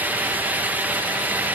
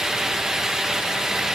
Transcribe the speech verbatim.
(no speech)